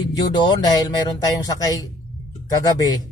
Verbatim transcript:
Video doon dahil mayroon tayong sakay kagabi.